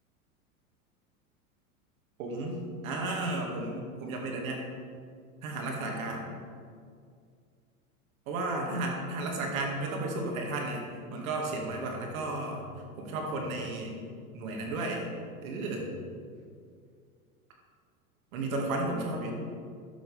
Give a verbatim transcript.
ผมอ่าผมผมอยากเป็นอันเนี้ยทหารรักษาการเพราะว่าทหารทหารรักษาการไม่ต้องไปสู้กับไททันเนี่ยมันก็เสียงน้อยกว่าแล้วก็ผมชอบคนในหน่วยนั้นด้วยเออมันมีตัวละครที่ผมชอบอยู่